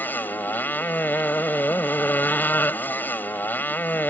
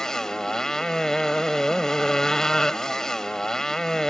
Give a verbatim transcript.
(no speech)